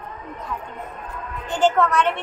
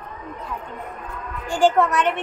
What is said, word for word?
ये देखो हमारे भी